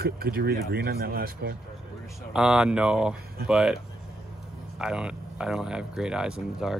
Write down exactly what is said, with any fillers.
Could, could you read the green on that last card? Uh, no, but I don't. I don't have great eyes in the dark.